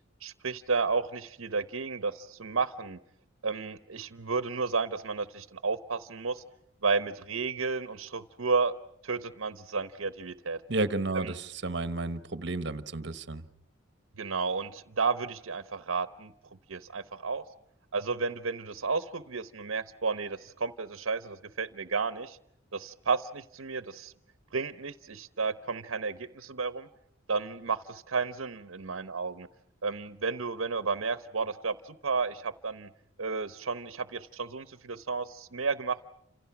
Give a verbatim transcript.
spricht da auch nicht viel dagegen, das zu machen. Ähm, ich würde nur sagen, dass man natürlich dann aufpassen muss, weil mit Regeln und Struktur tötet man sozusagen Kreativität. Ja, genau, Ähm, das ist ja mein mein Problem damit so 'n bisschen. genau, und da würde ich dir einfach raten, probier's einfach aus. Also, wenn du wenn du das ausprobierst und du merkst: „Boah, ne, das ist komplette Scheiße, das gefällt mir gar nicht, das passt nicht zu mir, das bringt nichts, ich da kommen keine Ergebnisse bei rum“, dann macht es keinen Sinn in meinen Augen. Ähm, wenn du wenn du aber merkst: „Boah, das klappt super, ich habe dann, äh, schon ich habe jetzt schon so und so viele Songs mehr gemacht“